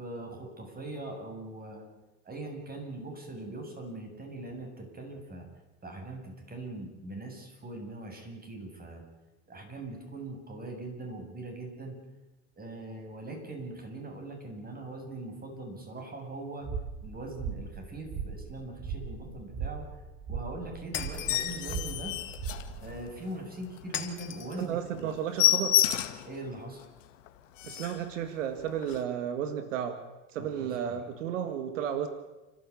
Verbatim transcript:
خطافيه او ايا كان البوكس اللي بيوصل من التاني، لان انت بتتكلم في في احجام، انت بتتكلم بناس فوق ال مية وعشرين كيلو، فاحجام بتكون قويه جدا وكبيره جدا. آه، ولكن خليني اقول لك ان انا وزني المفضل بصراحه هو الوزن الخفيف. اسلام ما خدش البطل بتاعه، وهقول لك ليه دلوقتي. لان الوزن ده آه، فيه منافسين كتير جدا. انت بس ما وصلكش الخبر ايه اللي حصل؟ اسلام ما خدش، ساب الوزن بتاعه، ساب البطوله وطلع وزن